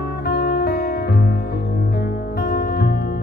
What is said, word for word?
(no speech)